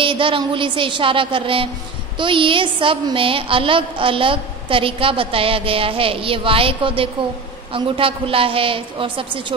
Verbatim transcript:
इधर अंगुली से इशारा कर रहे हैं। तो ये सब में अलग अलग तरीका बताया गया है। ये वाई को देखो, अंगूठा खुला है और सबसे